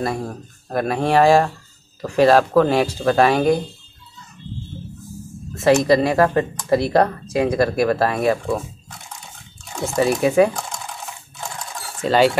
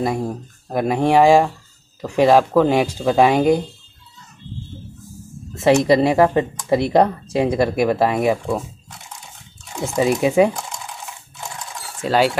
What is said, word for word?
नहीं। अगर नहीं आया तो फिर आपको नेक्स्ट बताएंगे, सही करने का फिर तरीका चेंज करके बताएंगे आपको। इस तरीके से सिलाई